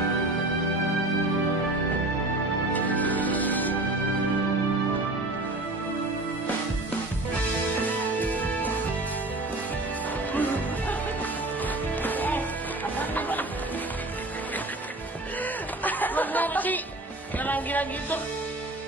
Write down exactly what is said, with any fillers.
Kenapa sih? Yang lagi-lagi tuh